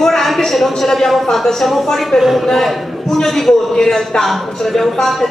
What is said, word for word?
Anche se non ce l'abbiamo fatta, siamo fuori per un pugno di voti in realtà, ce l'abbiamo fatta